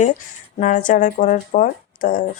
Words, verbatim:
নাড়াচাড়া করার পর তার